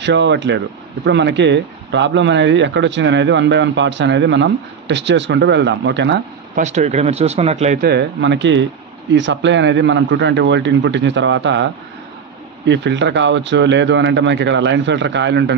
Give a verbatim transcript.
Show అవ్వట్లేదు. ఇప్పుడు మనకి ప్రాబ్లం అనేది ఎక్కడొచ్చింది అనేది వన్ బై వన్ పార్ట్స్ అనేది మనం టెస్ట్ చేసుకుంటూ వెళ్దాం. ఓకేనా. ఫస్ట్ ఇక్కడ మీరు చూసుకున్నట్లయితే మనకి ఈ సప్లై అనేది మనం టూ ట్వంటీ వోల్ట్ ఇన్పుట్ ఇచ్చిన తర్వాత ఈ ఫిల్టర్ కావచ్చు, లేదు అని అంటే మనకి ఇక్కడ లైన్ ఫిల్టర్ కాయిల్ ఉంటుంది.